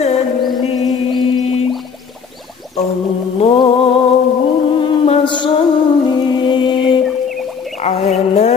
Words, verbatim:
Allahumma sholli ala